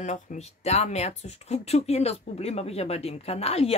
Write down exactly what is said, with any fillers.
noch mich da mehr zu strukturieren. Das Problem habe ich ja bei dem Kanal hier